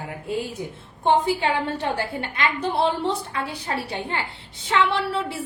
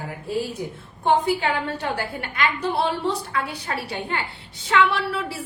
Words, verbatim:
এই যে কফি ক্যারামেলটাও দেখেন একদম অলমোস্ট আগের শাড়িটাই, হ্যাঁ সামান্য